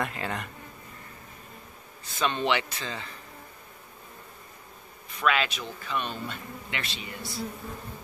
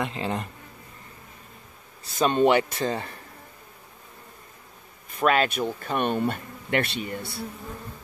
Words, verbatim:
in a somewhat uh, fragile comb. There she is.